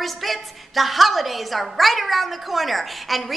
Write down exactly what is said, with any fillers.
Bits, the holidays are right around the corner, and